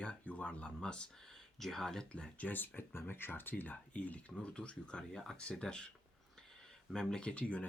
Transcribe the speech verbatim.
yuvarlanmaz. Cehaletle cezbetmemek şartıyla iyilik nurdur, yukarıya akseder. Memleketi yönet